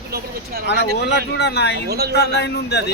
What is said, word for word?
ఓలా చూడన్నా, ఇంత లైన్ ఉంది అది.